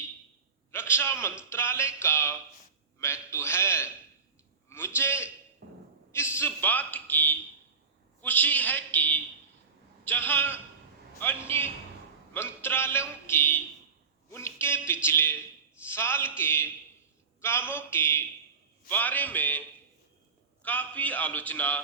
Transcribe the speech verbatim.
रक्षा मंत्रालय का महत्व है। मुझे इस बात की खुशी है कि जहां अन्य मंत्रालयों की उनके पिछले साल के कामों के बारे में काफी आलोचना